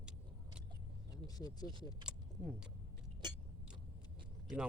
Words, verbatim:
สุดสุดสุดพี่น้อง